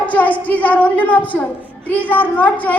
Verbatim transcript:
choice. Trees are only an option. Trees are not choice.